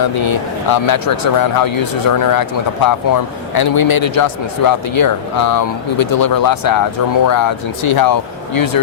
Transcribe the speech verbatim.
the uh, metrics around how users are interacting with the platform, and we made adjustments throughout the year. Um, we would deliver less ads or more ads and see how users